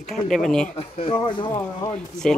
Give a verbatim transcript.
กันได้วันนี้เสร็จ